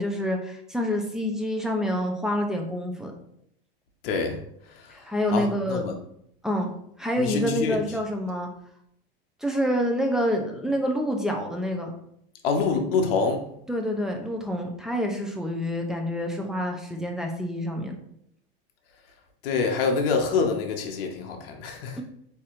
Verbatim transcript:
就是像是 CG 上面花了点功夫。对，还有那好，那个么嗯，还有你先一个那个叫继续。什么，就是那个那个鹿角的那个。哦，鹿鹿桐。对对对，鹿桐，它也是属于感觉是花时间在 CG 上面。对，还有那个鹤的那个其实也挺好看的。